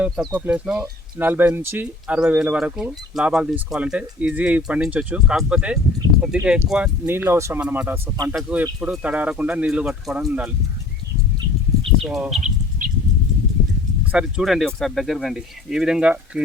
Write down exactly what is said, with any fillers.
తక్కువ ప్లేస్లో నలభై నుంచి అరవై వేల వరకు లాభాలు తీసుకోవాలంటే ఈజీగా పండించవచ్చు. కాకపోతే కొద్దిగా ఎక్కువ నీళ్ళు అవసరం అన్నమాట. సో పంటకు ఎప్పుడు తడారకుండా నీళ్లు కట్టుకోవడం ఉండాలి. సో ఒకసారి చూడండి, ఒకసారి దగ్గర రండి ఏ విధంగా